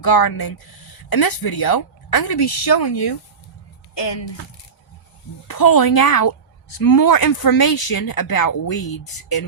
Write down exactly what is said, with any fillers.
gardening. In this video, I'm going to be showing you and pulling out some more information about weeds and